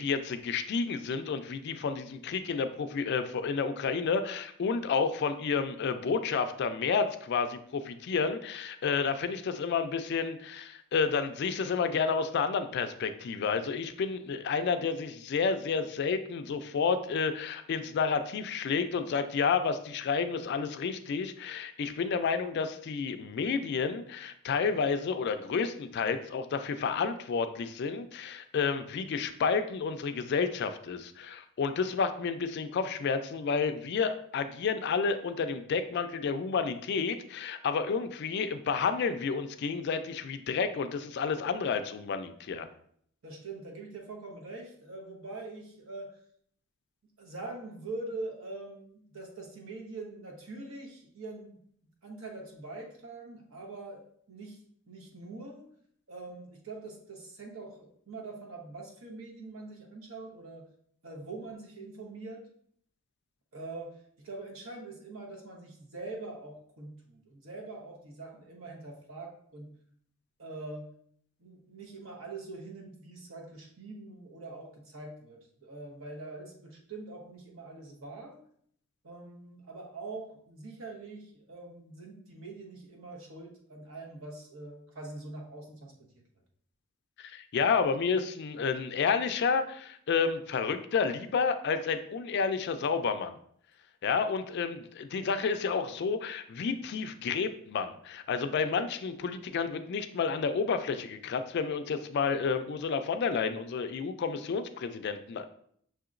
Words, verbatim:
die jetzt gestiegen sind und wie die von diesem Krieg in der Profi äh, in der Ukraine und auch von ihrem äh, Botschafter Merz quasi profitieren, äh, da finde ich das immer ein bisschen, äh, dann sehe ich das immer gerne aus einer anderen Perspektive. Also ich bin einer, der sich sehr, sehr selten sofort äh, ins Narrativ schlägt und sagt, ja, was die schreiben, ist alles richtig. Ich bin der Meinung, dass die Medien teilweise oder größtenteils auch dafür verantwortlich sind, ähm, wie gespalten unsere Gesellschaft ist. Und das macht mir ein bisschen Kopfschmerzen, weil wir agieren alle unter dem Deckmantel der Humanität, aber irgendwie behandeln wir uns gegenseitig wie Dreck und das ist alles andere als humanitär. Das stimmt, da gebe ich dir vollkommen recht. Äh, wobei ich äh, sagen würde, ähm, dass, dass die Medien natürlich ihren Anteil dazu beitragen, aber nicht, nicht nur. Ähm, ich glaube, das, das hängt auch immer davon ab, was für Medien man sich anschaut oder äh, wo man sich informiert. Äh, ich glaube, entscheidend ist immer, dass man sich selber auch kundtut und selber auch die Sachen immer hinterfragt und äh, nicht immer alles so hinnimmt, wie es halt geschrieben oder auch gezeigt wird. Äh, weil da ist bestimmt auch nicht immer alles wahr. Ähm, aber auch sicherlich ähm, sind die Medien nicht immer schuld an allem, was äh, quasi so nach außen transportiert wird. Ja, aber mir ist ein, ein ehrlicher, ähm, Verrückter lieber als ein unehrlicher Saubermann. Ja, und ähm, die Sache ist ja auch so, wie tief gräbt man? Also bei manchen Politikern wird nicht mal an der Oberfläche gekratzt. Wenn wir uns jetzt mal äh, Ursula von der Leyen, unsere E U-Kommissionspräsidentin,